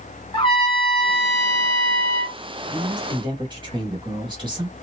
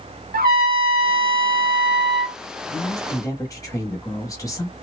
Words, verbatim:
We must endeavor to train the girls to something.